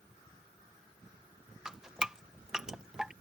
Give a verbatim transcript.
(no speech)